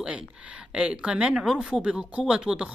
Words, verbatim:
سؤال كمان عرفوا بقوة وضخامة